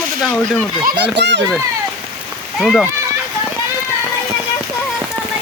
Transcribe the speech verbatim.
মধ্যে টাঙা ওইটার মধ্যে নাহলে পরে দেবে দাও